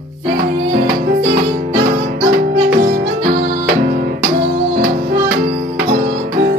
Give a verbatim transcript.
(no speech)